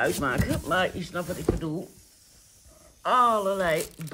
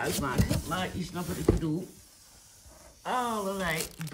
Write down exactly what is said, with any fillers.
uitmaken, maar je snapt wat ik bedoel. Allerlei